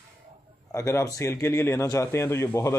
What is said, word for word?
अगर आप सेल के लिए लेना चाहते हैं तो ये बहुत